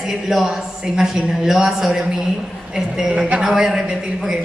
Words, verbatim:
decir loas, se imaginan, loas sobre mí, este, que no voy a repetir porque